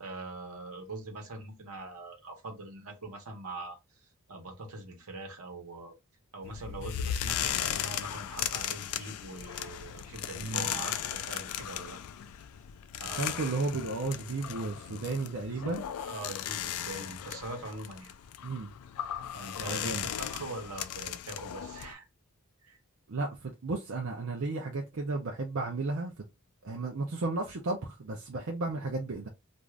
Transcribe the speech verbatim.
آه، رز مثلا ممكن أ- افضل ان اكله مثلا مع بطاطس بالفراخ، او او مثلا لو رز بسمتي اللي هو مثلا حط عليه زبيب وفلفل اسمر، معرفش انت بتعمل كده ولا لا. عارف اللي هو بيبقى اه جديد والسوداني تقريبا. اه دي بالنسبه لي مسلسلات عموما يعني. امم انت اه جامد. بتاكله ولا بتاكل بس؟ لا في بص، انا انا ليا حاجات كده بحب اعملها في، يعني ما ما تصنفش طبخ، بس بحب اعمل حاجات بايدها.